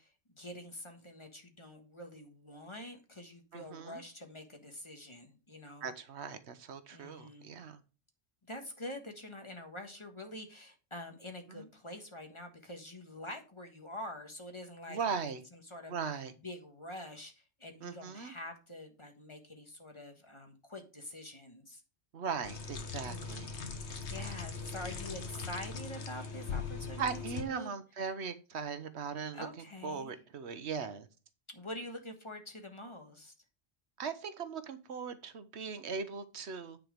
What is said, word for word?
getting something that you don't really want 'cause you feel Mhm. rushed to make a decision, you know? That's right, that's so true, Mhm. yeah. That's good that you're not in a rush, you're really, um, in a good Mhm. place right now because you like where you are, so it isn't like you're in Right, some sort of right. big rush and you don't Mhm. have to, like, make any sort of, um, quick decisions. Right, exactly. Yeah, so are you excited about this I opportunity to am, move? I'm very excited about it and looking Okay. forward to it, yes. What are you looking forward to the most? I think I'm looking forward to being able to